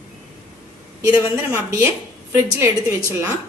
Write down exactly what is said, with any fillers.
இதை வந்து நம்ம அப்படியே ஃப்ரிட்ஜ்ல எடுத்து வச்சிடலாம்.